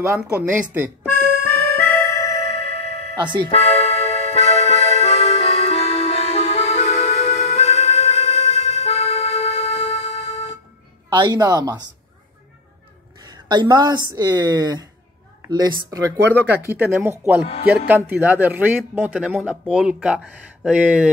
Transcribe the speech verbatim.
van con este. Así. Ahí nada más. Hay más. Eh, les recuerdo que aquí tenemos cualquier cantidad de ritmos. Tenemos la polka. Eh,